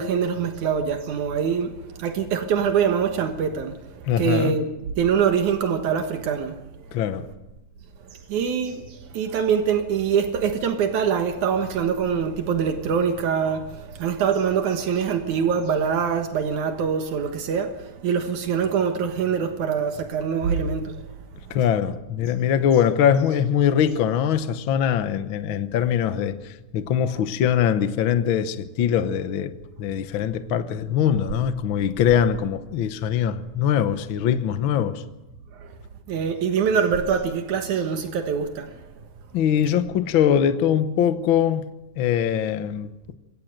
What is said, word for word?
géneros mezclados ya, como ahí, aquí escuchamos algo llamado champeta, que Ajá. tiene un origen como tal africano. Claro. Y, y también, ten, y esto, esta champeta la han estado mezclando con tipos de electrónica, han estado tomando canciones antiguas, baladas, vallenatos o lo que sea, y lo fusionan con otros géneros para sacar nuevos elementos. Claro, mira, mira qué bueno, claro, es muy, es muy rico, ¿no? Esa zona en, en, en términos de, de cómo fusionan diferentes estilos de, de, de diferentes partes del mundo, ¿no? Es como que crean como sonidos nuevos y ritmos nuevos. Eh, y dime, Norberto, ¿a ti qué clase de música te gusta? Y yo escucho de todo un poco, eh,